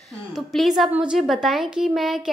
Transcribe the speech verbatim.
तो प्लीज़ आप मुझे बताएं कि मैं